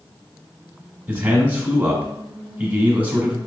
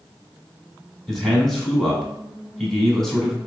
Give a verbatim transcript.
His hands flew up, he gave a sort of